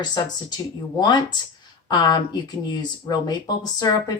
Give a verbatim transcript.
substitute you want. Um, you can use real maple syrup if